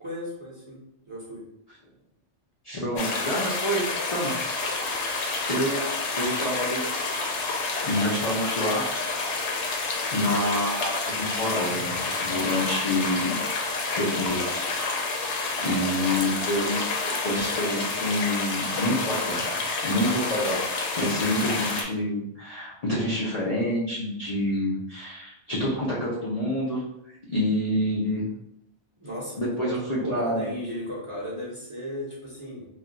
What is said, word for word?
Conheço, conheço sim. Já fui. Show. Já foi? Então, eu, eu trabalho em restaurante lá na temporada, durante todo dia. E eu foi uma experiência muito bacana, muito legal. Conheci muita gente, muita gente diferente, de, de tudo quanto é canto do mundo. E Nossa, depois eu fui pra. em Jericoacoara deve ser, tipo assim,